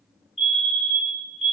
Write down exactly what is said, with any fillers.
(no speech)